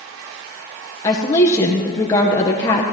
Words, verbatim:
Isolation with regard to other cats